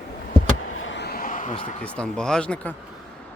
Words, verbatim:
Ось такий стан багажника.